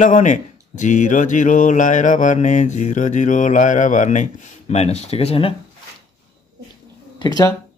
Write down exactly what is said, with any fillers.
लगाउने zero zero लाएर भर्ने जिरो जिरो लाएर भर्ने माइनस ठीक छ हैन ठीक छ